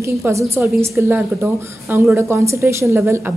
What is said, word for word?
Basil solving ஸ்கில்லாக இருக்கட்டும், அவங்களோட concentration level